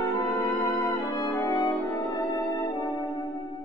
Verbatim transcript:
(no speech)